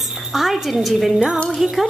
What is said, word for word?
I didn't even know he could